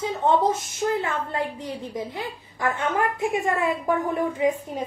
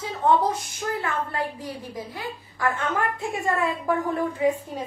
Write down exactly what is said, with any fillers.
অবশ্যই love like দিয়ে দিবেন। হ্যাঁ, আর আমার থেকে যারা একবার হলেও ড্রেস কিনে